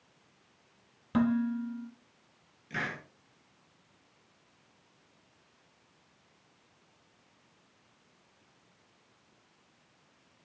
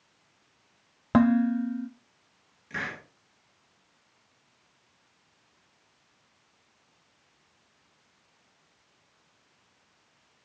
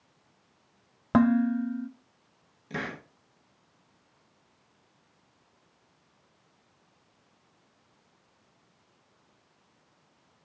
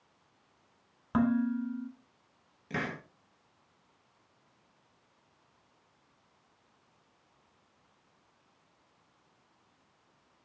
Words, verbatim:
(no speech)